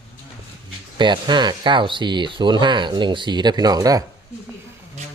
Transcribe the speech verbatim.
แปดห้าเก้าสี่ศูนย์ห้าหนึ่งสี่ได้พี่น้องได้